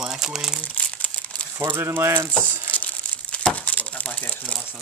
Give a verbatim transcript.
Blackwing. Forbidden Lands. That black actually also